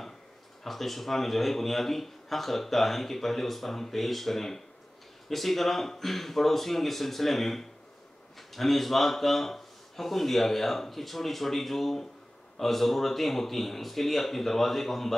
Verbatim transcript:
हक़ शुफ़ा में जो है बुनियादी हक़ रखता है कि पहले उस पर हम पेश करें। इसी तरह पड़ोसियों के सिलसिले में हमें इस बात का हुक्म दिया गया कि छोटी छोटी जो ज़रूरतें होती हैं उसके लिए अपने दरवाज़े को हम